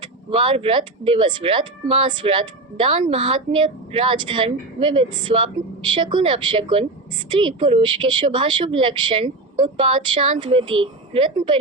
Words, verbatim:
वार व्रत, दिवस व्रत, मास व्रत, दान महात्म्य, राजधन, विविध स्वप्न, शकुन अपशकुन, स्त्री पुरुष के शुभाशुभ लक्षण, उत्पात शांत विधि, रत्न